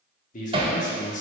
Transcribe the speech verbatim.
These industries